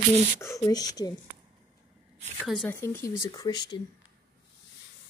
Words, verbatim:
His name's Christian. Because I think he was a Christian.